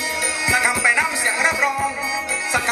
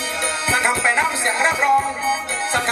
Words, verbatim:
นะครับไปน้ำเสียงรับรอง